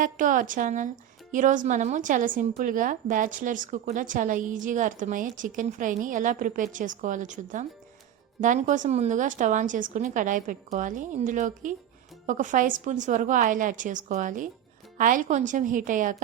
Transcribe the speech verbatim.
Back to our channel. ఈరోజు మనము చాలా సింపుల్గా బ్యాచిలర్స్కు కూడా చాలా ఈజీగా అర్థమయ్యే చికెన్ ఫ్రైని ఎలా ప్రిపేర్ చేసుకోవాలో చూద్దాం. దానికోసం ముందుగా స్టవ్ ఆన్ చేసుకుని కడాయి పెట్టుకోవాలి. ఇందులోకి ఒక ఫైవ్ స్పూన్స్ వరకు ఆయిల్ యాడ్ చేసుకోవాలి. ఆయిల్ కొంచెం హీట్ అయ్యాక